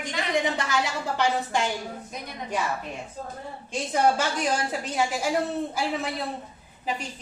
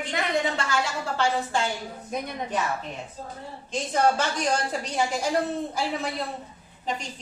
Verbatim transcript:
Sila nang bahala kung paano style. Ganyan na. Yeah, okay, yes. Okay, so bago yun, sabihin natin, anong, ano naman yung napipi